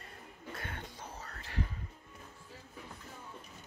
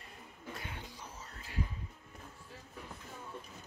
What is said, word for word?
Good Lord.